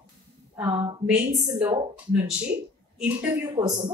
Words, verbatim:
mains లో నుంచి interview కోసం